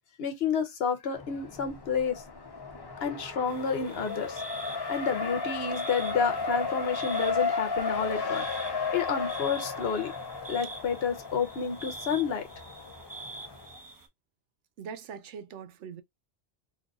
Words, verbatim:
making us softer in some place and stronger in others. And the beauty is that the transformation doesn't happen all at once. It unfolds slowly, like petals opening to sunlight. That's such a thoughtful way.